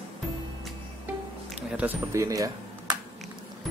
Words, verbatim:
Ini ada seperti ini ya.